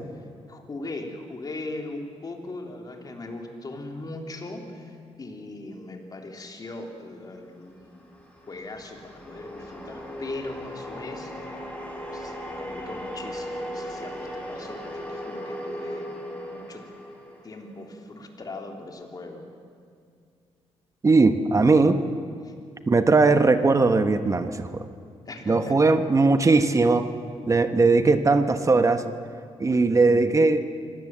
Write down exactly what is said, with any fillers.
Jugué, jugué un poco, la verdad que me gustó mucho y me pareció eh, un juegazo para poder disfrutar, pero a su vez pues, me gustó muchísimo. No sé si a vos te pasó que te juro que mucho tiempo frustrado por ese juego. Y a mí me trae recuerdos de Vietnam ese juego. Lo jugué muchísimo, le, le dediqué tantas horas y le dediqué